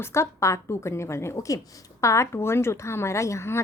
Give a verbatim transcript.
उसका part two करने वाले हैं। ओके, पार्ट वन जो था हमारा यहाँ